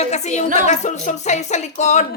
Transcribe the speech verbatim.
Kasi yung no. taga-sulsul sa'yo sa likod.